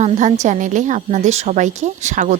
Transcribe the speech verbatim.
সন্ধান চ্যানেলে আপনাদের সবাইকে স্বাগত।